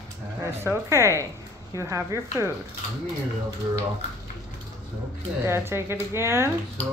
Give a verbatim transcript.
It's okay. You have your food. Come here, little girl. It's okay. Dad, take it again.